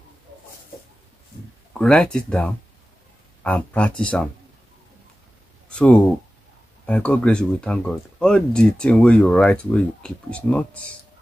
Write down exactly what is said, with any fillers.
write it down and practice them. So by God grace, we thank God. All the thing where you write, where you keep, is not